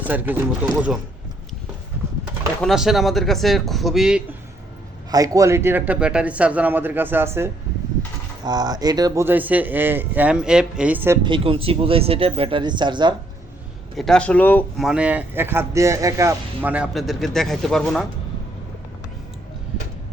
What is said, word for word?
চার কেজির মতো ওজন। এখন আসেন, আমাদের কাছে খুবই হাই কোয়ালিটির একটা ব্যাটারি চার্জার আমাদের কাছে আছে। এটা বোঝাইছে M F H F frequency বোঝাইছে, এটা ব্যাটারি চার্জার। এটা আসলেও মানে এক হাত দিয়ে একা মানে আপনাদেরকে দেখাইতে পারবো না।